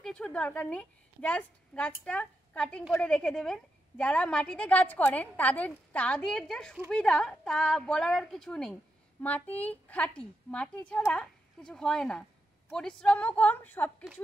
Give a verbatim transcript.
কিছু দরকার নেই, জাস্ট গাছটা কাটিং করে রেখে দেবেন। যারা মাটিতে গাছ করেন তাদের তাদের যে সুবিধা তা বলার আর কিছু নেই। মাটি খাঁটি, মাটি ছাড়া কিছু হয় না, পরিশ্রমও কম, সব কিছু